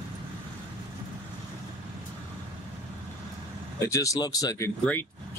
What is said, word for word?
It just looks like a great